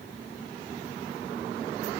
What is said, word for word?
(no speech)